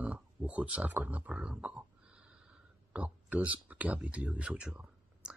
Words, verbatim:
वो खुद साफ करना पड़ रहा है उनको। डॉक्टर्स क्या बीती होगी सोचो आप।